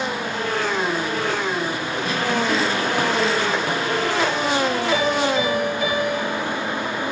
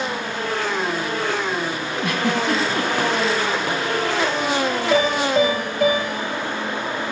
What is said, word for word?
(no speech)